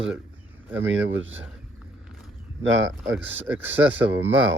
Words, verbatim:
I mean, it was not an excessive amount.